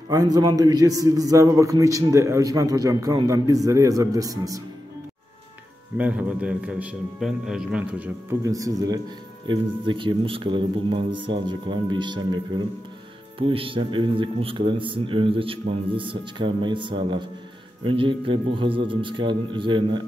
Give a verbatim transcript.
Aynı zamanda ücretsiz yıldızlarla bakımı için de Ercüment Hocam kanalından bizlere yazabilirsiniz. Merhaba değerli kardeşlerim, ben Ercüment Hocam. Bugün sizlere evinizdeki muskaları bulmanızı sağlayacak olan bir işlem yapıyorum. Bu işlem evinizdeki muskaların sizin önünüze çıkmanızı çıkarmayı sağlar. Öncelikle bu hazırladığımız kağıdın üzerine